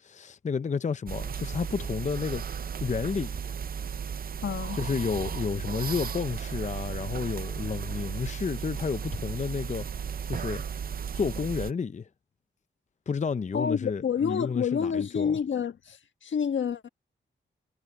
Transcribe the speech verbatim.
那个那个叫什么，就是它不同的那个原理。嗯，就是有有什么热泵式啊，然后有冷凝式，就是它有不同的那个就是做工原理。不知道你用的是、哦、我用你用的是哪一种？我用的是那个是那个